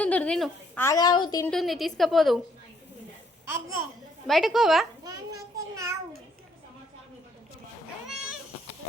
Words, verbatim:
తిను ఆగావు తింటుంది తీసుకపోదు బయటకోవా